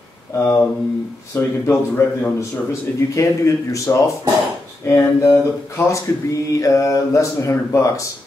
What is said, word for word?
Um, so you can build directly on the surface. And you can do it yourself, and uh, the cost could be uh, less than a hundred bucks.